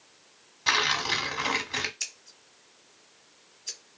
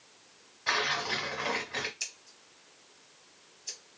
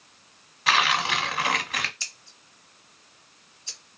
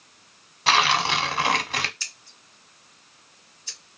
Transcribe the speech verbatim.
(no speech)